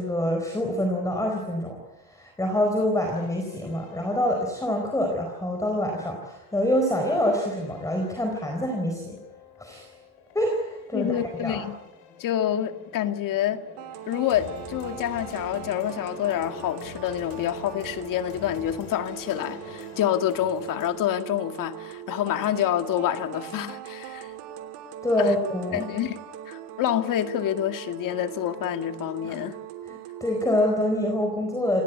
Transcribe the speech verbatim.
个十五分钟到二十分钟，然后就晚上没写嘛，然后到了上完课，然后到了晚上，然后又想又要吃什么，然后一看盘子还没洗，对对对，就感觉如果就加上假如假如说想要做点好吃的那种比较耗费时间的，就感觉从早上起来就要做中午饭，然后做完中午饭，然后马上就要做晚上的饭，对，感觉浪费特别多时间在做饭这方面。对，可能等你以后工作了